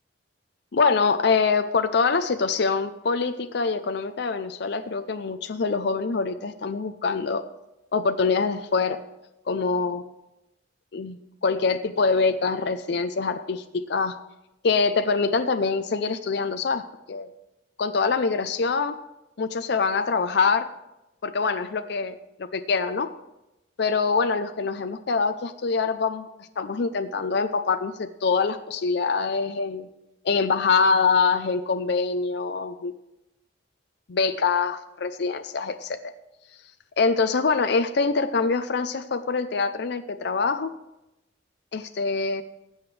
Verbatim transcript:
Bueno, eh, por toda la situación política y económica de Venezuela, creo que muchos de los jóvenes ahorita estamos buscando oportunidades de fuera, como mm, cualquier tipo de becas, residencias artísticas, que te permitan también seguir estudiando, ¿sabes? Porque con toda la migración, muchos se van a trabajar, porque bueno, es lo que, lo que queda, ¿no? Pero bueno, los que nos hemos quedado aquí a estudiar, vamos, estamos intentando empaparnos de todas las posibilidades en, en embajadas, en convenios, becas, residencias, etcétera. Entonces, bueno, este intercambio a Francia fue por el teatro en el que trabajo. Este,